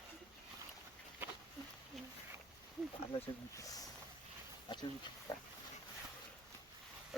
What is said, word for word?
আচ্ছা আচ্ছা